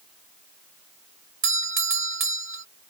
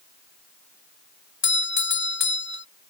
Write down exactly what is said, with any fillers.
(no speech)